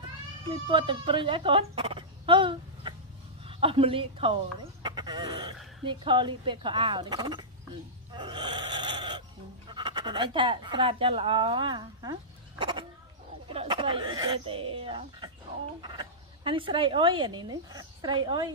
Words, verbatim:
มีปวดตึกปรือไอ้ก้อนเฮ้อเอามาลีคอเลยลีคอลีเป็ดเขาอ้าวเลยก้อนคนไอ้ท่าสลัดจะหล่อฮะกระสไลเตะเตะอันนี้สไลอ้อยอันนี้นี่สไลอ้อย